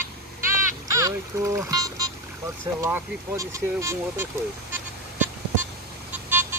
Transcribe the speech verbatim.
Oito, pode ser lacre e pode ser alguma outra coisa.